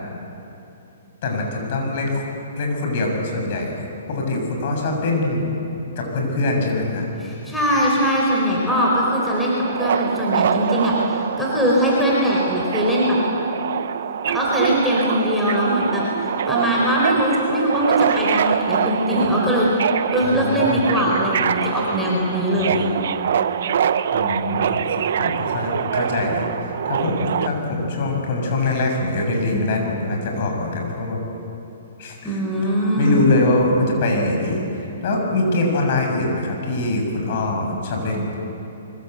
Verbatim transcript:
แต่มันจะต้องเล่นเล่นคนเดียวเป็นส่วนใหญ่ปกติคุณอ้อชอบเล่นกับเพื่อนๆใช่ไหมคะใช่ใช่ส่วนใหญ่อ้อก็คือจะเล่นกับเพื่อนเป็นส่วนใหญ่จริงๆอ่ะก็คือให้เพื่อนแบกหรือเคยเล่นแบบก็เคยเล่นเกมคนเดียวแล้วเหมือนแบบประมาณว่าไม่รู้ไม่รู้ว่ามันจะไปทางไหนเดี๋ยวคุณติ๋งอ้อก็เลยเลิกเลิกเล่นดีกว่าอะไรอย่างเงี้ยจะออกแนวนี้เลยเข้าใจถ้าผมถ้าผมช่วงทนช่วงแรกๆของเอลเดนริงไม่ได้ผมน่าจะออกเหมือนกันเพราะว่าไม่รู้เลยว่ามันจะไปยังไงดีแล้วมีเกมออนไลน์อื่นไหมครับที่คุณอ้อชอบเล่น